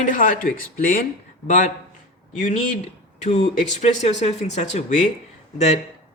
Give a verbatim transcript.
kind of hard to explain, but you need to express yourself in such a way that